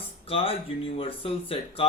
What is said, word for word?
का universal set का